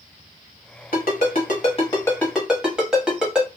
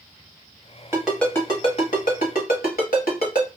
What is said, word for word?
(no speech)